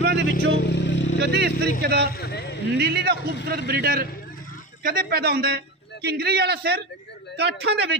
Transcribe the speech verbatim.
ਦੇ ਵਿੱਚੋਂ ਕਦੇ ਇਸ ਤਰੀਕੇ ਦਾ ਨੀਲੀ ਦਾ ਖੂਬਸੂਰਤ ਬਰੀਡਰ ਕਦੇ ਪੈਦਾ ਹੁੰਦਾ ਹੈ। ਕਿੰਗਰੀ ਵਾਲਾ ਸਿਰ ਕਾਠਾਂ ਦੇ ਵਿੱਚ